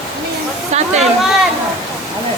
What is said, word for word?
Sa atin.